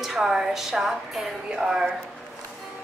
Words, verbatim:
guitar shop, and we are